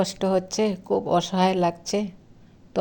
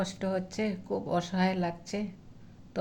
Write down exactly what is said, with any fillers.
কষ্ট হচ্ছে, খুব অসহায় লাগছে।